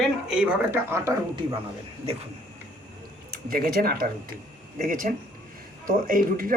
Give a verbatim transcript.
এইভাবে একটা আটা রুটি বানাবেন। দেখুন, দেখেছেন আটা রুটি, দেখেছেন তো এই রুটিটা